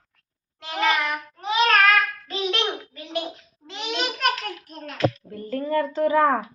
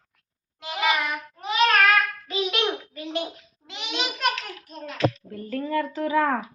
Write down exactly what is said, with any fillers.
Building కడుతురా.